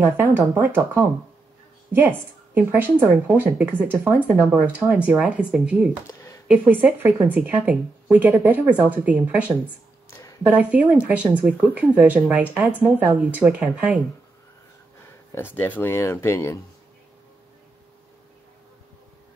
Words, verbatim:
I found on Byte dot com. Yes, impressions are important because it defines the number of times your ad has been viewed. If we set frequency capping, we get a better result of the impressions. But I feel impressions with good conversion rate adds more value to a campaign. That's definitely an opinion.